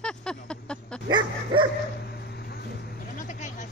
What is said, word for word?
Pero no te caigas.